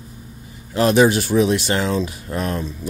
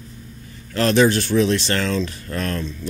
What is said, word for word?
Uh, they're just really sound. Um,